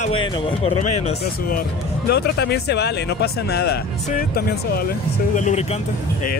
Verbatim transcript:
Ah, bueno, por lo menos. De sudar. Lo otro también se vale, no pasa nada. Sí, también se vale. Sí, de lubricante. Eh.